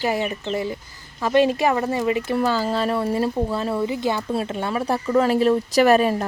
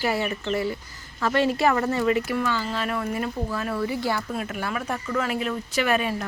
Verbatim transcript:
സ്റ്റക്കായി അടുക്കളയിൽ. അപ്പോൾ എനിക്ക് അവിടെ നിന്ന് എവിടേക്കും വാങ്ങാനോ ഒന്നിനും പോകാനോ ഒരു ഗ്യാപ്പും കിട്ടില്ല. നമ്മുടെ തക്കടുവാണെങ്കിൽ ഉച്ച വരെ ഉണ്ടാവും.